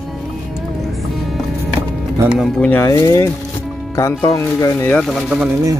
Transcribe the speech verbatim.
dan mempunyai kantong juga ini ya teman-teman ini.